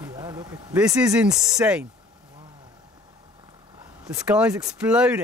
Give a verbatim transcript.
Yeah, look at this. This is insane. Wow. The sky's exploding.